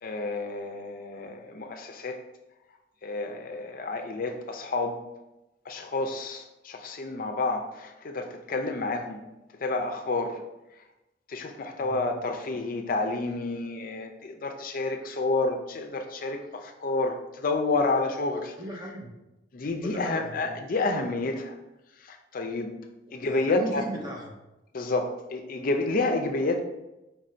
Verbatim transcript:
آه، مؤسسات، آه، عائلات، أصحاب، أشخاص، شخصين مع بعض تقدر تتكلم معاهم، تتابع أخبار، تشوف محتوى ترفيهي تعليمي، آه، تقدر تشارك صور، تقدر تشارك أفكار، تدور على شغل. كل حاجة، دي دي كل حاجة. أهم دي أهميتها. طيب، استخدام إيجابياتها. مفيد بتاعها. بالظبط، إيجابي ليها إيجابيات